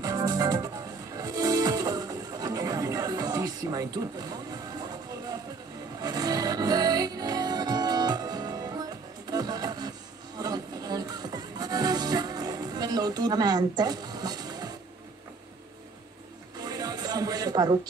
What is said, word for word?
Grandissima in tutto il mondo. Veramente. Semplice parrucchiere.